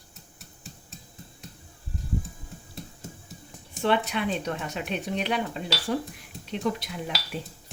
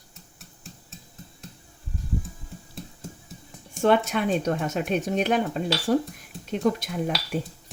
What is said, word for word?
स्वाद छान येतो. असा ठेचून घेतला ना आपण लसूण की खूप छान लागते.